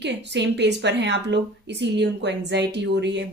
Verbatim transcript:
ठीक है, same page पर हैं आप लोग, इसीलिए उनको एंजाइटी हो रही है,